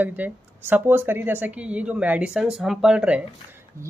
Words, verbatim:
suppose करिए जैसे कि ये जो मेडिसिन्स हम पढ़ रहे हैं